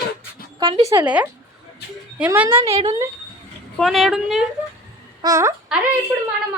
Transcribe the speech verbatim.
కనిపిస్తలే ఏమైందని? ఏడుంది ఫోన్? ఏడుంది? అరే ఇప్పుడు మనం